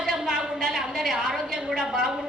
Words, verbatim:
ఉండాలి, అందరి ఆరోగ్యం కూడా బాగుండాలి.